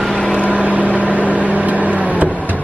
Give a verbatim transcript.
(no speech)